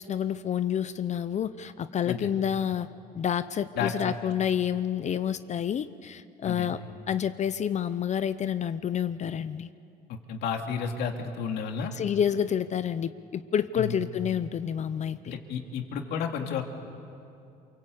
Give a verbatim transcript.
చూసినా కూడా ఫోను చూస్తున్నావు. ఆ కళ్ళ అదే. కింద డార్క్ సర్కిల్స్ డార్క్ సర్కిల్స్. రాకుండా ఏం ఏమొస్తాయి అదే. ఆహ్, అని చెప్పేసి మా అమ్మగారైతే నన్ను అంటూనే ఉంటారండి. ఓకే. బా సీరియస్‌గా తిడుతూ ఉండేవాళ్ళా? సీరియస్‌గా తిడతారండి. ఇప్పటికి కూడా హ్మ్. తిడుతూనే ఉంటుంది మా అమ్మ అయితే. అంటే ఇ ఇప్పుడు కూడా కొంచెం